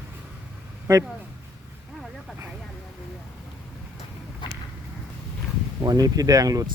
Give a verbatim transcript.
ไม่วันนี้พี่แดงหลุด